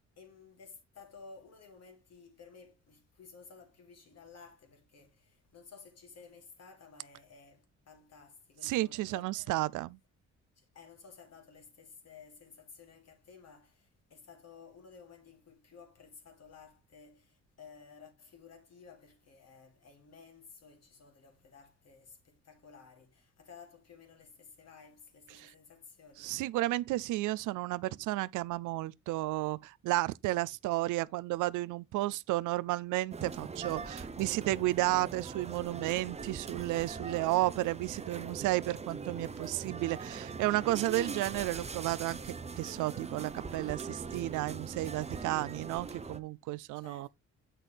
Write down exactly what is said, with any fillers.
ed è stato uno dei momenti per me in cui sono stata più vicina all'arte, perché non so se ci sei mai stata, ma è, è fantastico, Sì, ci insomma. sono stata. Eh, non so se ha dato le stesse sensazioni anche a te, ma è stato uno dei momenti in cui più ho apprezzato l'arte eh, raffigurativa, perché è, è immenso e ci sono delle opere d'arte spettacolari. A te ha dato più o meno le stesse vibes, le stesse sensazioni? Sicuramente sì, io sono una persona che ama molto l'arte e la storia. Quando vado in un posto normalmente faccio visite guidate sui monumenti, sulle, sulle opere, visito i musei per quanto mi è possibile. E una cosa del genere l'ho provata anche, che so, tipo la Cappella Sistina, i Musei Vaticani, no? Che comunque sono Certo.